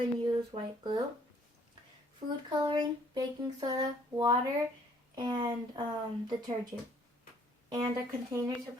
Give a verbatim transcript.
and use white glue, food coloring, baking soda, water, and um, detergent, and a container to